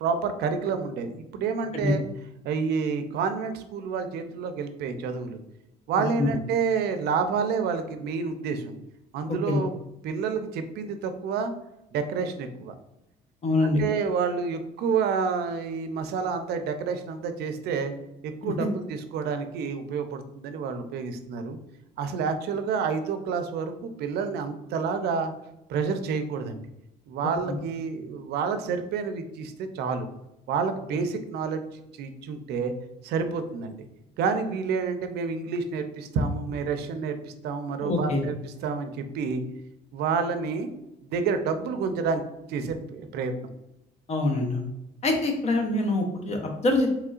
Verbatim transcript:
Proper curriculum ఉండేది. ఇప్పుడేమంటే హ్మ్. ఈ కాన్వెంట్ స్కూల్ వాళ్ళ చేతుల్లోకెళ్ళిపోయాయి చదువులు. హుహు. వాళ్ళేంటంటే లాభాలే వాళ్ళకి మెయిన్ ఉద్దేశ్యం. అందులో ఓకే. పిల్లలకి చెప్పింది తక్కువ, డెకరేషన్ ఎక్కువ. అవునండి. అంటే వాళ్ళు ఎక్కువ ఈ మసాలా అంతా డెకరేషన్ అంతా చేస్తే ఎక్కువ హుహు. డబ్బులు తీసుకోవడానికి ఉపయోగపడుతుందని వాళ్ళు ఉపయోగిస్తున్నారు. అసలు యాక్చువల్‌గా ఐదో క్లాస్ వరకు పిల్లల్ని అంతలాగా ప్రెషర్ చేయకూడదండి. ఓకే. వాళ్ళకి, వాళ్ళకి సరిపోయినవి ఇచ్చిస్తే చాలు. వాళ్ళకి బేసిక్ నాలెడ్జ్ ఇచ్చి ఇచ్చుంటే సరిపోతుందండి. కానీ వీళ్ళేంటంటే మేము ఇంగ్లీష్ నేర్పిస్తాము, మేము రష్యన్ నేర్పిస్తాము, మరో భాష ఓకే. నేర్పిస్తామని చెప్పి వాళ్ళని దగ్గర డబ్బులు గుంజడానికి చేసే ప్ర ప్రయత్నం. అవునండి. అవును. అయితే ఇక్కడ నేను ఒకటి అబ్జర్వ్